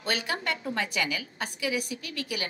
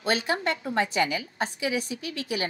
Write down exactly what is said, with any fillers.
Welcome back to my channel. আজকে recipe বিকেলে